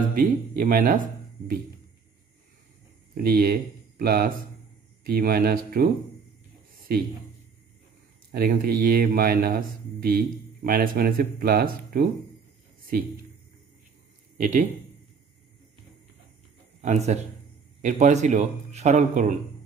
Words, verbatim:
B ए minus B ए plus B minus two सी और एखान थेके ए minus B minus minus plus two सी eighty answer. एरपर छिलो सरल करुन